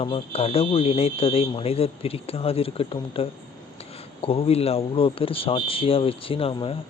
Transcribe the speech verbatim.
நம்ம கடவுள் இணைத்ததை மனிதர் பிரிக்காது இருக்கட்டும்ட்ட. கோவிலில் அவ்வளோ பேர் சாட்சியாக வச்சு நாம்